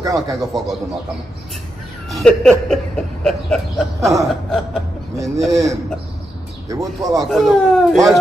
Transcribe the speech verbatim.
干嘛开个报告这么干嘛？menino, eu vou te falar uma coisa.